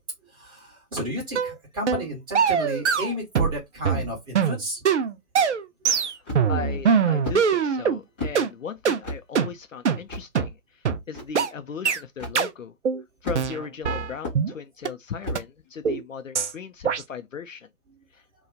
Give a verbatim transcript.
So, do you think a company intentionally aiming for that kind of influence? I I do think so. And one thing I always found interesting is the evolution of their logo, from the original brown twin-tailed siren to the modern green simplified version.